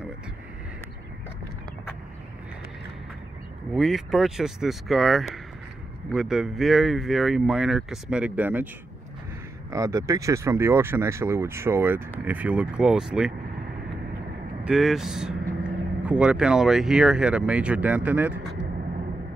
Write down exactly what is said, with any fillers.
We've purchased this car with a very very minor cosmetic damage. Uh, the pictures from the auction actually would show it if you look closely. This quarter panel right here had a major dent in it.